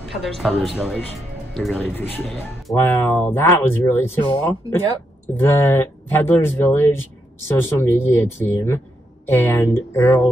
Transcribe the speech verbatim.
Heather's, Heather's Village. We really appreciate it. Wow, that was really cool. Yep. The Peddler's Village social media team and Earl